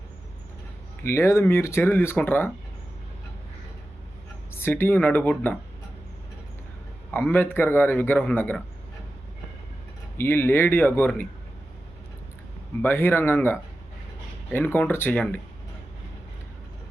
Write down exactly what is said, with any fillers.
లేదు మీరు చర్యలు తీసుకుంటారా? సిటీ నడుబొడ్డున అంబేద్కర్ గారి విగ్రహం దగ్గర ఈ లేడీ అఘోర్ని బహిరంగంగా ఎన్కౌంటర్ చేయండి.